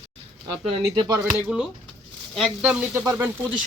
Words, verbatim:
আপনারা নিতে পারবেন। এগুলো একদম নিতে পারবেন পঁচিশশো